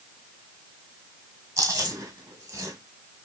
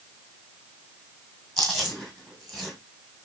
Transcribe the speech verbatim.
(no speech)